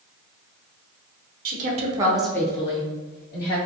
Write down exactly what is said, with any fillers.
She kept her promise faithfully, and had